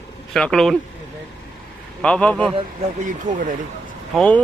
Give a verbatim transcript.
สนักลูนพอพอพอเราไปยืนคู่กันเลยดิ